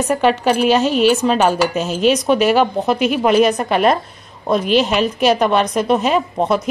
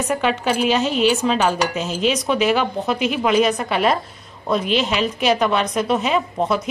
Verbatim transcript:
ऐसे कट कर लिया है, ये इसमें डाल देते हैं। ये इसको देगा बहुत ही बढ़िया सा कलर और ये हेल्थ के एतबार से तो है बहुत ही